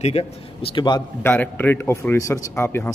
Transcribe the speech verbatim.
ठीक है। उसके बाद डायरेक्टरेट ऑफ रिसर्च आप यहाँ